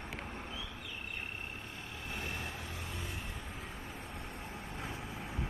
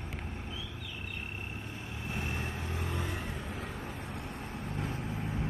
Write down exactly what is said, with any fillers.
(no speech)